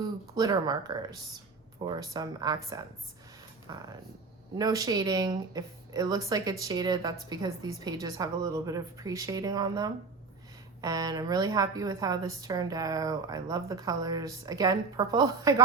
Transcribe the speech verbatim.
glitter markers for some accents. Uh, no shading. If it looks like it's shaded, that's because these pages have a little bit of pre-shading on them. And I'm really happy with how this turned out. I love the colors. Again, purple, I got